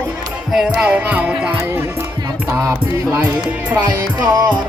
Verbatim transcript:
ให้เราเหงาใจน้ำตาพี่ไหลใครก็